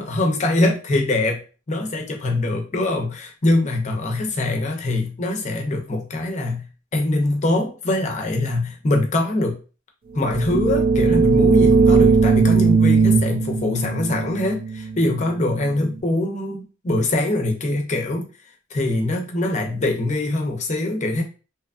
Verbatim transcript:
Homestay á thì đẹp, nó sẽ chụp hình được, đúng hông? Nhưng mà còn ở khách sạn á thì nó sẽ được một cái là an ninh tốt, với lại là mình có được mọi thứ á, kiểu là, mình muốn gì cũng có được, tại vì có nhân viên khách sạn phục vụ sẵn sẵn hết. Ví dụ có đồ ăn thức uống, bữa sáng rồi này kia các kiểu, thì nó nó lại tiện nghi hơn một xíu, kiểu thế.